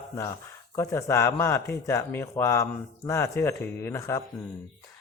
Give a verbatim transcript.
นะก็จะสามารถที่จะมีความน่าเชื่อถือนะครับ